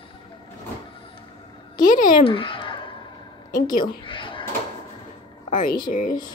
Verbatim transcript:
Get him. Thank you. Are you serious?